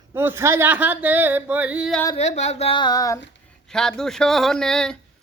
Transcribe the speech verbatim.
মুছাইয়া দে বইয়া রে বাজান সাধু সোহনে